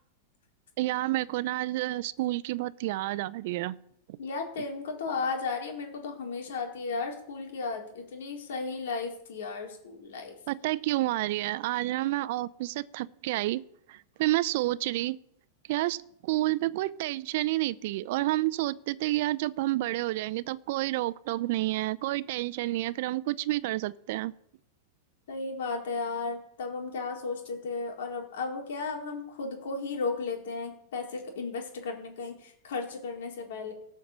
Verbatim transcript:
यार मेरे को ना आज स्कूल की बहुत याद आ रही है। यार तेरे को तो आज आ रही है, मेरे को तो हमेशा आती है यार स्कूल की याद। इतनी सही लाइफ थी यार स्कूल लाइफ। पता है क्यों आ रही है? आज ना मैं ऑफिस से थक के आई, फिर मैं सोच रही कि यार स्कूल में कोई टेंशन ही नहीं थी, और हम सोचते थे कि यार जब हम बड़े हो जाएंगे तब कोई रोक टोक नहीं है, कोई टेंशन नहीं है, फिर हम कुछ भी कर सकते हैं। सही बात है यार, तब हम क्या सोचते थे और अब अब क्या, अब हम खुद को ही रोक लेते हैं पैसे इन्वेस्ट करने, कहीं खर्च करने से पहले।